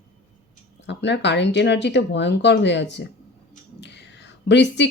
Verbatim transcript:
আপনার current energy তো ভয়ঙ্কর হয়ে আছে। বৃশ্চিক